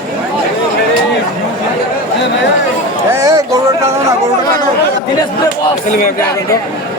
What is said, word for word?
গরুটা টানো না, গরুটা টানো।